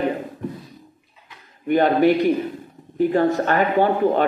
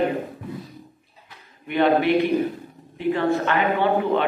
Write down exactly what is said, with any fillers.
we are making becomes. I had gone to